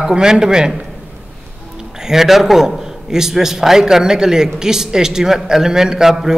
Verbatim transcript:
document में header को specify करने के लिए किस एस्टीमेट एलिमेंट का प्रयोग